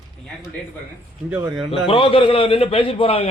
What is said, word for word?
புரோக்கர்களை நின்று பேசிட்டு போறாங்க.